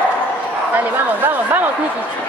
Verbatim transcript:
Allez, vamos, vamos, vamos, Niki.